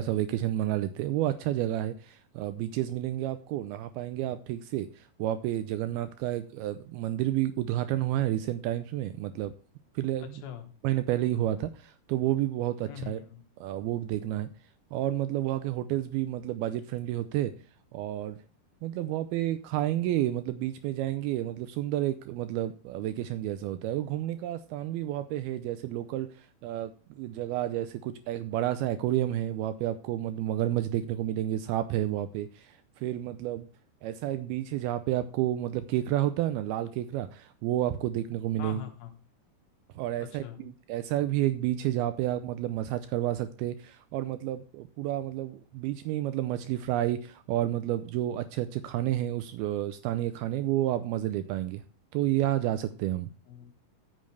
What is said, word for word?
सा वेकेशन मना लेते हैं। वो अच्छा जगह है, बीचेस मिलेंगे आपको, नहा पाएंगे आप ठीक से। वहाँ पे जगन्नाथ का एक मंदिर भी उद्घाटन हुआ है रिसेंट टाइम्स में, मतलब पिछले अच्छा। महीने पहले ही हुआ था, तो वो भी बहुत अच्छा है, वो भी देखना है। और मतलब वहाँ के होटल्स भी मतलब बजट फ्रेंडली होते हैं, और मतलब वहाँ पे खाएंगे, मतलब बीच में जाएंगे, मतलब सुंदर एक मतलब वेकेशन जैसा होता है। वो घूमने का स्थान भी वहाँ पे है, जैसे लोकल जगह, जैसे कुछ एक बड़ा सा एक्वेरियम है वहाँ पे, आपको मतलब मगरमच्छ देखने को मिलेंगे, सांप है वहाँ पे। फिर मतलब ऐसा एक बीच है जहाँ पे आपको मतलब केकड़ा होता है ना, लाल केकड़ा, वो आपको देखने को हाँ हाँ मिलेंगे। हाँ। और ऐसा अच्छा। एक बीच ऐसा भी एक बीच है जहाँ पे आप मतलब मसाज करवा सकते। और मतलब पूरा मतलब बीच में ही मतलब मछली फ्राई और मतलब जो अच्छे अच्छे खाने हैं उस अ, स्थानीय खाने, वो आप मज़े ले पाएंगे। तो यहाँ जा सकते हैं हम।